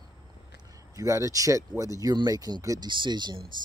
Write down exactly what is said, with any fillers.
You got to check whether you're making good decisions